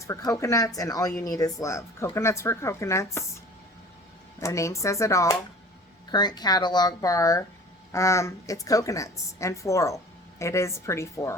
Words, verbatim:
for coconuts, and all you need is love. Coconuts for coconuts. The name says it all. Current catalog bar. Um, it's coconuts and floral. It is pretty floral.